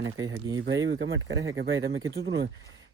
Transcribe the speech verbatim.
ને કહી શકીએ. ભાઈ એવી કમેન્ટ કરે છે કે ભાઈ તમે કીધું હતું ને